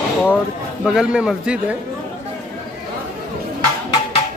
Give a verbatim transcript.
और बगल में मस्जिद है।